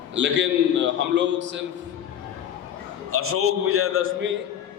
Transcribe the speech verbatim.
लेकिन हम लोग सिर्फ अशोक विजयदशमी